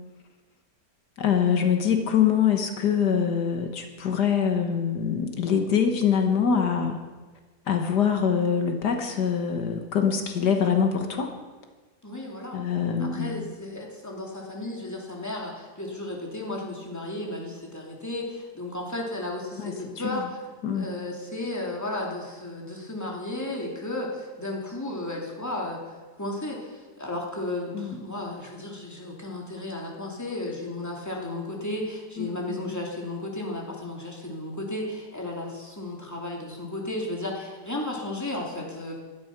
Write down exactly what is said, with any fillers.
Heu, je me dis: «Comment est-ce que, heu, tu pourrais, hem, l'aider finalement à à voir, heu, le Pacs, heu, comme ce qu'il est vraiment pour toi?» Oui, voilà. Hem Après, c'est être s dans sa famille, je veux dire sa mère lui a toujours répété: «Moi je me suis mariée et ma vie s'est arrêtée». Donc en fait, elle a aussi Ouais, cette c'est peur, dur. Mmh. heu, c'est, heu, voilà, de se de se marier et que d'un coup, heu, elle soit, heu, coincée. Alors que Mmh. moi, je veux dire, j'ai j'ai aucun intérêt à la coincer, heu, j'ai mon affaire de mon côté, j'ai ma Mmh. maison que j'ai achetée de mon côté, mon appartement que j'ai acheté de mon côté, elle, elle a son travail de son côté. Je veux dire, rien ne va changer en fait, heu